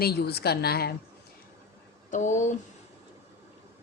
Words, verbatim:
Use करना है। तो